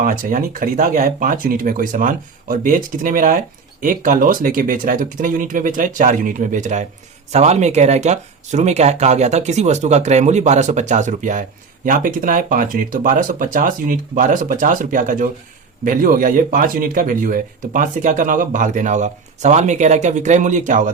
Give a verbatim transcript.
पांच है, यानी खरीदा गया है पांच यूनिट में कोई सामान और बेच कितने में रहा है, एक का लॉस लेके बेच रहा है, तो कितने यूनिट में बेच रहा है, चार यूनिट में बेच रहा है। सवाल में कह रहा है क्या, शुरू में क्या कहा गया था, किसी वस्तु का क्रय मूल्य बारह सौ पचास रुपया है, यहाँ पे कितना है, पांच यूनिट, तो बारह सौ पचास यूनिट बारह सौ पचास रुपया का जो वैल्यू हो गया ये पांच यूनिट का वैल्यू है, तो पांच से क्या करना होगा, भाग देना होगा। सवाल में कह रहा है क्या विक्रय मूल्य क्या होगा,